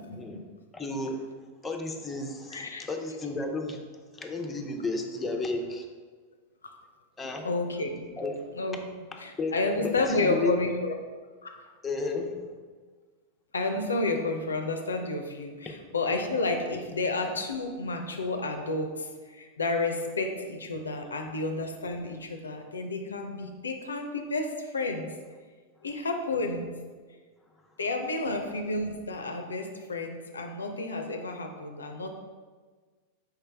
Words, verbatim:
So all these things, all these things, I don't, I don't believe in bestie. Abeg, ah, Okay. No, I understand bestie where you're coming from. uh I understand where you're coming from. I understand your view. But I feel like if there are two mature adults that respect each other and they understand each other, then they can be they can be best friends. It happens. There are male and females that are best friends and nothing has ever happened and not